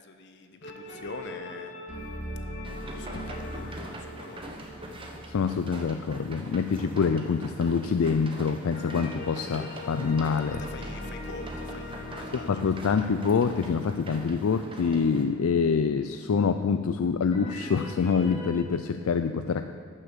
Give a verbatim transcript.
di, di produzione. Sono assolutamente d'accordo. Mettici pure che appunto standoci dentro, pensa quanto possa farmi male. Ho fatto tanti corti, sì, ho fatto tanti di corti e sono appunto su, all'uscio, sono lì per, lì per cercare di portare a